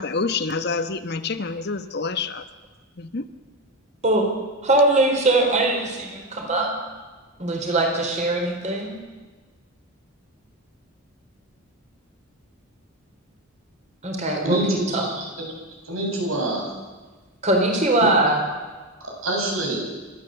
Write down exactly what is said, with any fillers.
the ocean as I was eating my chicken wings. It was delicious. Mm-hmm. Oh, hi Lisa. I didn't see you come up. Would you like to share anything? Okay, we'll keep talking. Konnichiwa. Konnichiwa. Actually,